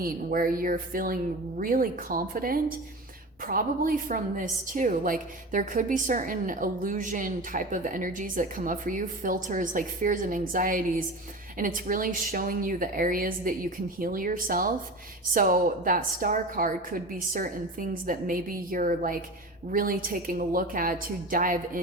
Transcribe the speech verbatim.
where you're feeling really confident, probably from this too. Like there could be certain illusion type of energies that come up for you, filters like fears and anxieties, and it's really showing you the areas that you can heal yourself. So that star card could be certain things that maybe you're like really taking a look at to dive in